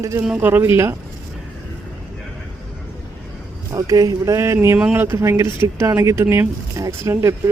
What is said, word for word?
ഇതിനൊന്നും കുറവില്ല. ഓക്കെ, ഇവിടെ നിയമങ്ങളൊക്കെ ഭയങ്കര സ്ട്രിക്റ്റ് ആണെങ്കിൽ തന്നെയും ആക്സിഡൻറ്റ് എപ്പോഴും